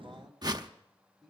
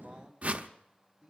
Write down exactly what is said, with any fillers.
Bom.